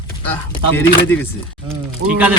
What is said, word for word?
বেরি বেজে গেছে ঠিক আছে